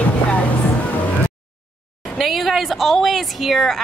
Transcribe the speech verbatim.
Now you guys always hear